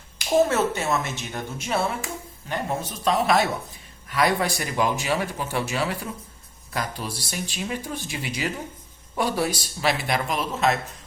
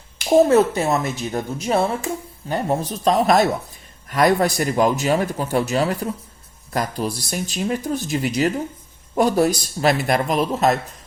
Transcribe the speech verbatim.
Como eu tenho a medida do diâmetro, né, vamos usar o raio. Ó. Raio vai ser igual ao diâmetro. Quanto é o diâmetro? quatorze centímetros dividido por dois vai me dar o valor do raio.